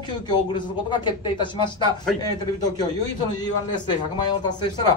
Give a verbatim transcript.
急遽お送りすることが決定いたしました、はい、えー、テレビ東京唯一の ジーワン レースでひゃくまんえんを達成したら